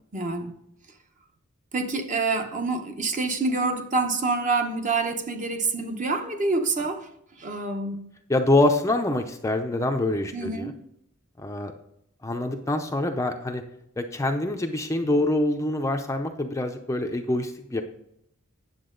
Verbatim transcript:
Yani. Peki, eee, onu işleyişini gördükten sonra müdahale etme gereksinimi duyar mıydın yoksa, ımm Ya, doğasını anlamak isterdim, neden böyle Hı işliyor hı. diye. Aaa, anladıktan sonra ben, hani, ya, kendimce bir şeyin doğru olduğunu varsaymak da birazcık böyle egoistik bir